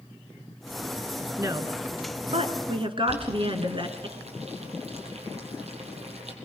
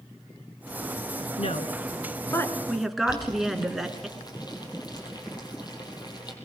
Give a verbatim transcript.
No. But we have got to the end of that